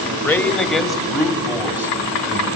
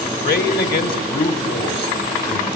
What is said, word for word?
Rain against brute force.